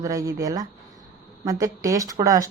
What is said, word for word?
ಇದ್ರಾಗಿದೆಯಲ್ಲ ಮತ್ತು ಟೇಸ್ಟ್ ಕೂಡ ಅಷ್ಟು